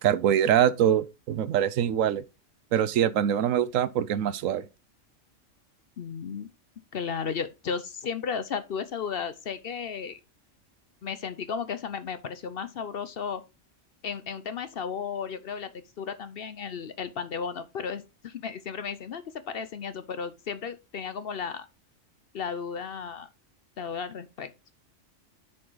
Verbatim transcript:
carbohidratos, pues me parecen iguales. Pero sí, el pan de bono me gusta más porque es más suave. Mm, claro, yo, yo siempre, o sea, tuve esa duda. Sé que me sentí como que, o sea, me, me pareció más sabroso en, en un tema de sabor, yo creo, y la textura también, el, el pan de bono, pero es- me- siempre me dicen, no, es que se parecen y eso, pero siempre tenía como la, la duda, la duda al respecto.